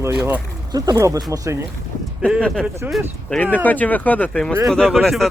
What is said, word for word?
Ну його. Що ти там робиш в машині? Ти працюєш? Та він не хоче виходити, йому сподобалося